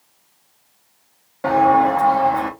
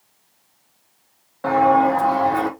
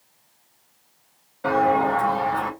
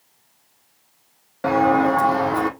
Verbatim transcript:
(no speech)